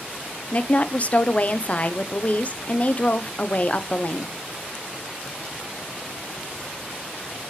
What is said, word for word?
McNutt was stowed away inside with Louise, and they drove away up the lane.